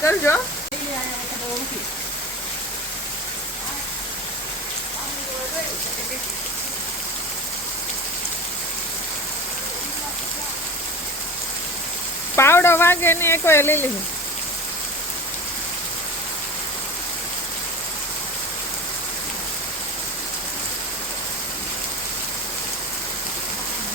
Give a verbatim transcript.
કરજો. પાવડો વાગે ને કોઈ લઈ લીધું.